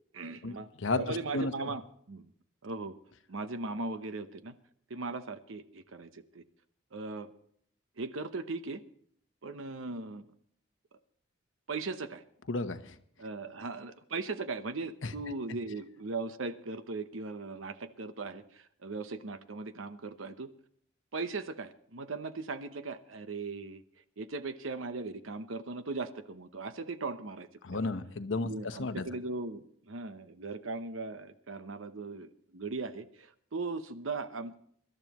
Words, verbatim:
मग ह्या घरामध्ये माझे दृष्टिकोनातून मामा हं. हो, हो. माझे मामा वगैरे होते ना, ते मला सारखे हे करायचे ते. अ, हे करतोय ठीक आहे, पण अ, पैशाचं काय? पुढं काय? अ, हां, पैशाचं काय? म्हणजे तू जे व्यवसाय करतोय किंवा नाटक करतो आहे, व्यावसायिक नाटकामध्ये काम करतो आहे तू, पैशाचं काय? मग त्यांना ती सांगितलं काय, "अरे, याच्यापेक्षा माझ्या घरी काम करतो ना, तो जास्त कमवतो." असे ते टॉन्ट मारायचे हो तेव्हा, ना, एकदमच की कसं वाटायचं? आमच्याकडे जो हां, घरकाम अ, करणारा जो गडी आहे, तो सुद्धा आम